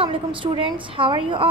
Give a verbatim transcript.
Assalamualaikum students, how are you all?